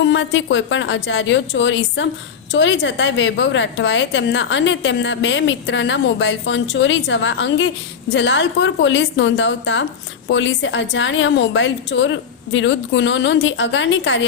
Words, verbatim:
કુટુંબમાંથી કોઈપણ અજાર્યો ચોર ઈસમ ચોરી જતા વૈભવ રાઠવાએ તેમના અને તેમના બે મિત્રના મોબાઈલ ફોન ચોરી જવા અંગે જલાલપોર પોલીસ નોંધાવતા પોલીસે અજાણ્યા મોબાઈલ ચોર વિરુદ્ધ ગુનો નોંધી આગળની કાર્ય